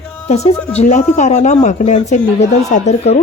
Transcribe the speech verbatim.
तसेच जिल्हाधिकाऱ्यांना मागण्यांचे निवेदन सादर करून